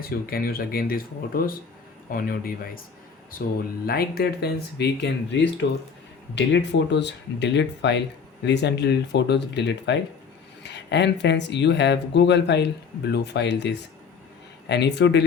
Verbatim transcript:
you can use again these photos on your device. So like that friends, we can restore, delete photos, delete file, recently deleted photos, delete file. And friends, you have Google file, Blue file this, and if you delete